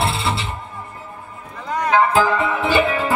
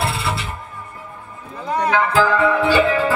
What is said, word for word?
(no speech)